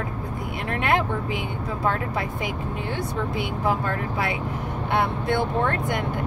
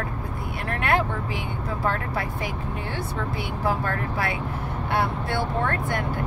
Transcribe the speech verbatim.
with the internet. We're being bombarded by fake news. We're being bombarded by um, billboards and